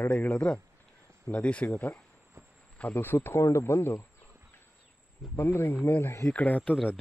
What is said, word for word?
ಕಡೆ ಇಳಿದ್ರೆ ನದಿ ಸಿಗುತ್ತೆ. ಅದು ಸುತ್ತಕೊಂಡು ಬಂದು ಬಂದರೆ ಹಿಂಗೆ ಮೇಲೆ ಈ ಕಡೆ ಹತ್ತಿದ್ರೆ